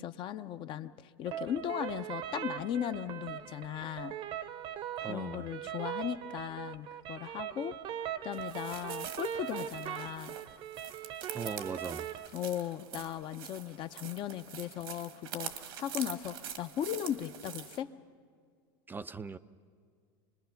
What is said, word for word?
있어서 하는 거고 난 이렇게 운동하면서 땀 많이 나는 운동 있잖아. 그런 어. 거를 좋아하니까 그거를 하고 그다음에 나 골프도 하잖아. 어, 맞아. 어, 나 완전히 나 작년에 그래서 그거 하고 나서 나 홀인원도 했다 글쎄? 아, 작년.